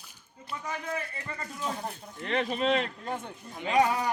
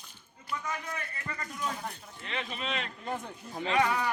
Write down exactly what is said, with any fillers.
কথা হলো এই টাকা শুরু হয়েছে এ সবে ঠিক আছে